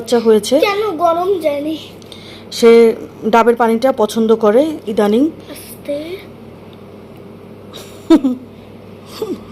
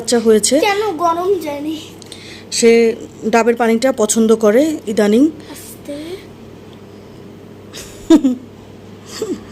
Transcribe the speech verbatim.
বাচ্চা হয়েছে, কেন গরম জানি, সে ডাবের পানিটা পছন্দ করে ইদানিং।